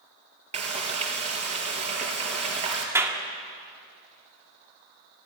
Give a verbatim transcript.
(no speech)